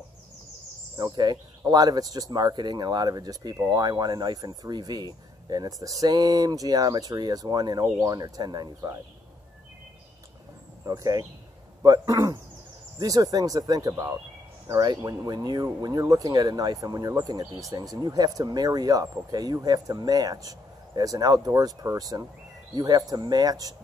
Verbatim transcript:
Okay, a lot of it's just marketing, and a lot of it just people, oh, I want a knife in three V, and it's the same geometry as one in oh one or ten ninety-five. Okay, but these are things to think about. All right, when when you when you're looking at a knife and when you're looking at these things, and you have to marry up. Okay, you have to match as an outdoors person. You have to match